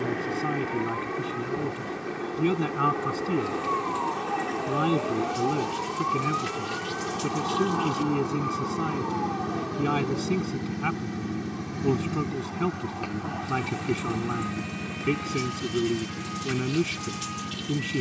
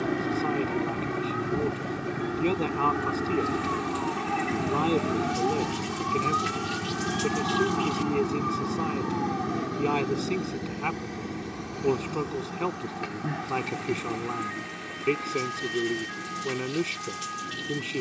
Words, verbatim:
society by efficient order. The other are fastidious, lively, alert, quick in everything, but as soon as he is in society, he either sinks into apathy or struggles helplessly like a fish on land. Big sense of relief when Anushka, whom she